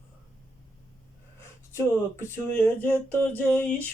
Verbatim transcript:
চোখ ছুঁয়ে যেত যেই